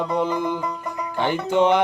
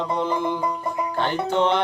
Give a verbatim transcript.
বল কাইতো